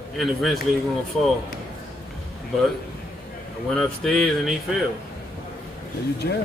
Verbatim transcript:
and eventually he's gonna fall. But I went upstairs and he fell. Yeah, you jammed.